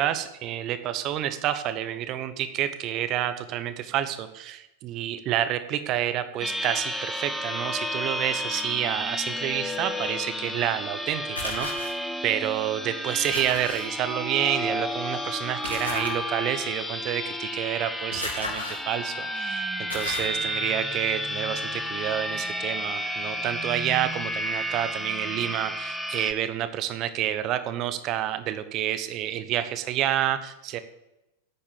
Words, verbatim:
eh, le pasó una estafa, le vendieron un ticket que era totalmente falso y la réplica era pues casi perfecta, ¿no? Si tú lo ves así a, a simple vista, parece que es la, la auténtica, ¿no? Pero después ella de revisarlo bien, de hablar con unas personas que eran ahí locales, se dio cuenta de que el ticket era pues totalmente falso. Entonces tendría que tener bastante cuidado en ese tema, no tanto allá como también acá, también en Lima, eh, ver una persona que de verdad conozca de lo que es eh, el viaje hacia allá, se